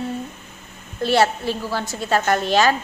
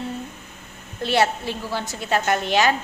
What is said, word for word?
lihat lingkungan sekitar kalian